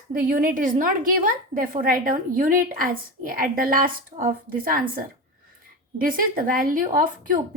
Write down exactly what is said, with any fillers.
The unit is not given, therefore write down unit as at the last of this answer. This is the value of Q.